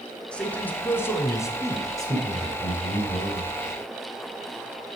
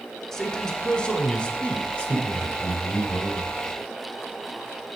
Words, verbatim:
Simply push on your speed.